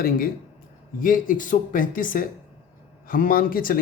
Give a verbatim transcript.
करेंगे, ये एक सौ पैंतीस है, हम मान के चलेंगे